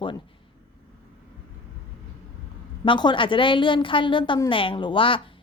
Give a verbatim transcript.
คนบางคนอาจจะได้เลื่อนขั้นเลื่อนตำแหน่งหรือว่า